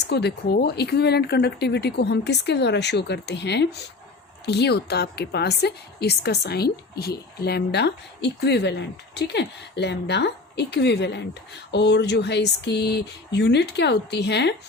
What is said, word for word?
इसको देखो, equivalent conductivity को हम किसके द्वारा शो करते हैं, ये होता है आपके पास इसका साइन, ये लैम्डा इक्विवेलेंट, ठीक है, लैम्डा इक्विवेलेंट। और जो है इसकी यूनिट क्या होती है,